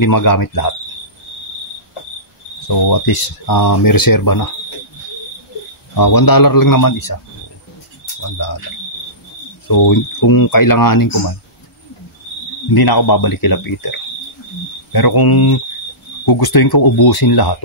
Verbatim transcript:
hindi magamit lahat. So at least uh, may reserba na. uh, one dollar lang naman isa, one dollar. So kung kailanganin ko man, hindi na ako babalik kila Peter. Pero kung gugustuhin kong ubusin lahat,